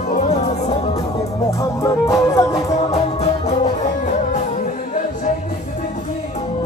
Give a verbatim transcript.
محمد